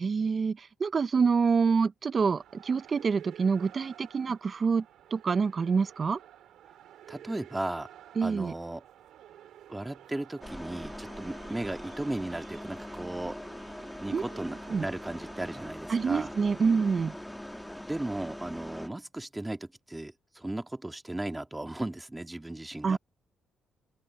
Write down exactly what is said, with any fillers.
へえ、なんかその、ちょっと気をつけてる時の具体的な工夫とかなんかありますか？例えば、あええ。の、笑ってる時にちょっと目が糸目になるというか、なんかこう、ニコッとなうん、なる感じってあるじゃないであすか。りますね。うん。でも、あの、マスクしてない時って、そんなことしてないなとは思うんですね、自分自身あ、が。